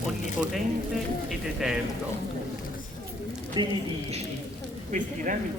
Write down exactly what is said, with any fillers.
onnipotente ed eterno, benedici questi rami